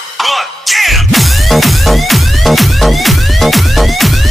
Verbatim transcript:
One, get him!